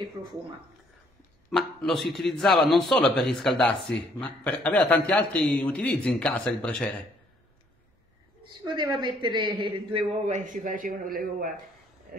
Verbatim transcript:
e profuma. Ma lo si utilizzava non solo per riscaldarsi, ma per, aveva tanti altri utilizzi in casa il braciere. Si poteva mettere due uova e si facevano le uova